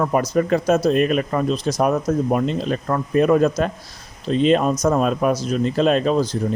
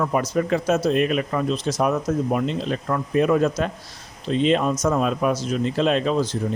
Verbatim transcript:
participate करता है तो एक इलेक्ट्रॉन जो उसके साथ आता है, जो बॉन्डिंग इलेक्ट्रॉन पेयर हो जाता है, तो ये आंसर हमारे पास जो निकल आएगा वो जीरो